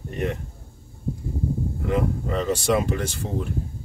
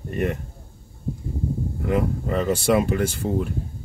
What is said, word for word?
Yeah. You know, we're going to sample this food.